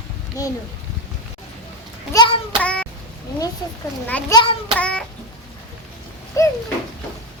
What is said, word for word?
నేను జంప నేను చూసుకున్నా జంప